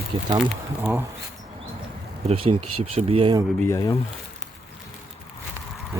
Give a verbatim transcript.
Jakie tam, o, roślinki się przebijają, wybijają.